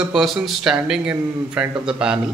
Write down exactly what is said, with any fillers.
The person standing in front of the panel